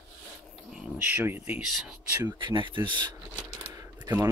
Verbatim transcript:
I'm going to show you these two connectors that come on